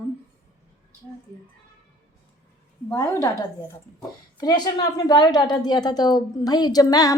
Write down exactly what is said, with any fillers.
क्या दिया था, बायोडाटा दिया था आपने, फ्रेशर में आपने बायोडाटा दिया था। तो भाई जब मैं